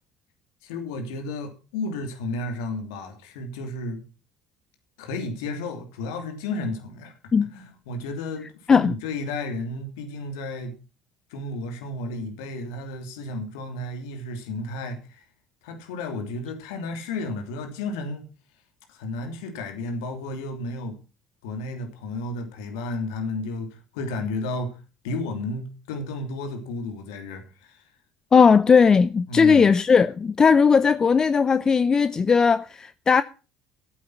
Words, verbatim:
其实我觉得物质层面儿上的吧，是就是可以接受，主要是精神层面儿我觉得父母这一代人，毕竟在中国生活了一辈子，他的思想状态、意识形态，他出来我觉得太难适应了，主要精神很难去改变，包括又没有国内的朋友的陪伴，他们就会感觉到比我们更更多的孤独在这儿。哦，对，这个也嗯。是。他如果在国内的话，可以约几个搭。